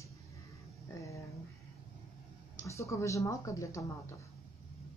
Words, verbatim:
соковыжималка для томатов.